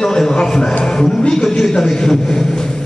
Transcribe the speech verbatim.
On oublie que Dieu est avec nous.